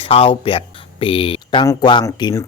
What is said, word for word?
เศร้าเปียดปีตั้งกวางกิน